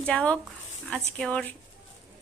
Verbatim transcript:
যা হোক, আজকে ওর